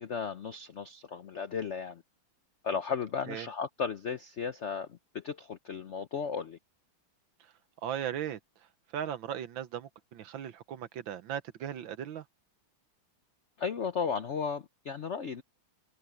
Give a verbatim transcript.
كده نُص، نُص رغم الأدلة يعني، فلو حابب بقى أوكي. نشرح أكتر إزاي السياسة بتدخل في الموضوع قُل لي. آه يا ريت، فعلًا رأي الناس ده ممكن يخلّي الحكومة كده إنها تتجاهل الأدلة؟ أيوه طبعًا، هو يعني رأي